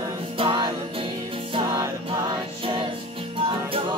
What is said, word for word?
(no speech)